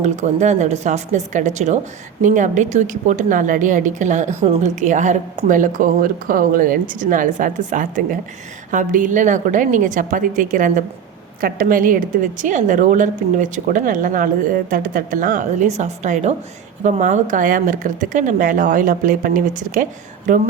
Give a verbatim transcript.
உங்களுக்கு வந்து அதோட சாஃப்ட்னஸ் கிடச்சிடும். நீங்கள் அப்படியே தூக்கி போட்டு நாலு அடி அடிக்கலாம். உங்களுக்கு யாருக்கு மேலே கோவம் இருக்கோ அவங்கள நினச்சிட்டு நாலு சாத்து சாத்துங்க. அப்படி இல்லைனா கூட நீங்கள் சப்பாத்தி தேய்க்கிற அந்த கட்டை மேலேயே எடுத்து வச்சு அந்த ரோலர் பின் வச்சு கூட நல்லா நாலு தட்டு தட்டலாம். அதுலேயும் சாஃப்டாகிடும். இப்போ மாவு காயாமல் இருக்கிறதுக்கு நான் மேலே ஆயில் அப்ளை பண்ணி வச்சுருக்கேன். ரொம்ப